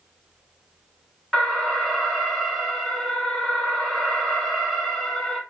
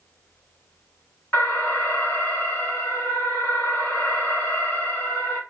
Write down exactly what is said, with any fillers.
(no speech)